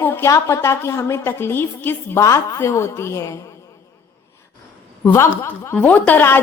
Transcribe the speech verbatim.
को क्या पता कि हमें तकलीफ किस बात से होती है। वक्त वो तराजू